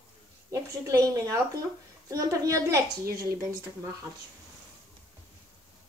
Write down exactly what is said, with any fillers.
Jak przykleimy na okno, to nam pewnie odleci, jeżeli będzie tak machać.